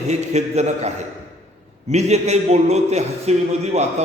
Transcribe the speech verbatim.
हे खेदजनक आहे. मी जे काही बोललो ते हास्यविनोदी वातावरण